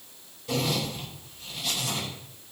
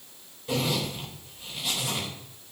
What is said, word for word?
(no speech)